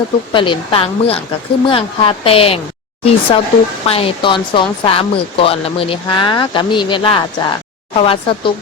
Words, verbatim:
สตุกไปเล่นต่างเมืองก็คือเมืองพาแตงที่สตุกไปตอน สองสาม มื้อก่อนแล้วมื้อนี้หาก็มีเวลาจ้ะเพราะว่าสตุก